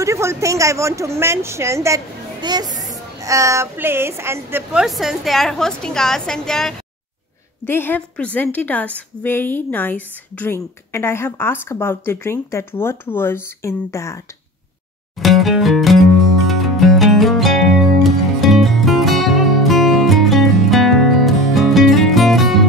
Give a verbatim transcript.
Beautiful thing I want to mention that this uh, place and the persons they are hosting us and they are they have presented us very nice drink, and I have asked about the drink that what was in that.